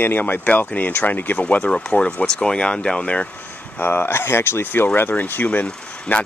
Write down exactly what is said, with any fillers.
Standing on my balcony and trying to give a weather report of what's going on down there. Uh, I actually feel rather inhuman not